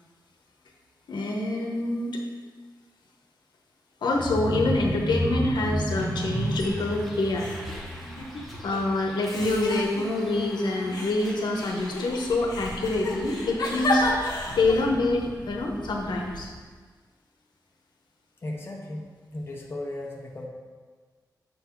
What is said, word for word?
And also, even entertainment has uh, changed because of A I. Uh, like music, movies, and reels are suggested so accurately, it feels tailor made, you know, sometimes. Exactly. Discovery has become